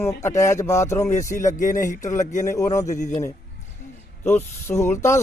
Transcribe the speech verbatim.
Attach bathroom AC ਲੱਗੇ ਨੇ heater ਲੱਗੇ ਨੇ ਉਹਨਾਂ ਨੂੰ ਦੇ ਦਿੱਤੇ ਨੇ। ਤੋ ਸਹੂਲਤਾਂ